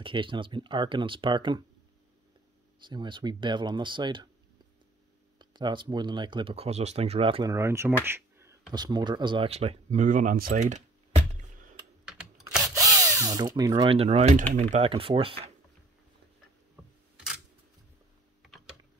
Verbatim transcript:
Application has been arcing and sparking. Same way as we bevel on this side. That's more than likely because this thing's rattling around so much. This motor is actually moving inside. And I don't mean round and round, I mean back and forth.